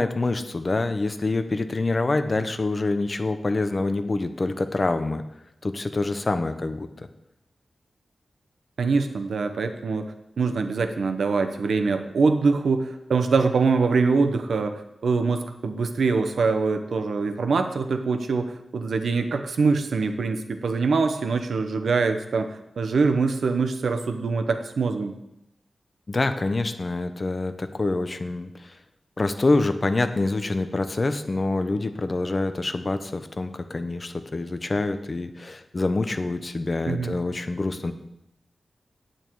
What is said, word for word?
мышцу, да, если ее перетренировать, дальше уже ничего полезного не будет, только травмы. Тут все то же самое как будто. Конечно, да, поэтому нужно обязательно давать время отдыху, потому что даже, по-моему, во время отдыха э, мозг как-то быстрее усваивает тоже информацию, которую получил вот за день, как с мышцами, в принципе, позанимался, и ночью сжигается там жир, мышцы, мышцы растут, думаю, так и с мозгом. Да, конечно, это такой очень простой, уже понятный, изученный процесс, но люди продолжают ошибаться в том, как они что-то изучают и замучивают себя. Это Мгм. очень грустно.